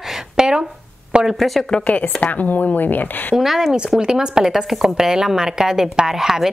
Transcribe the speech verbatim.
pero por el precio creo que está muy muy bien. Una de mis últimas paletas que compré de la marca de Bad Habit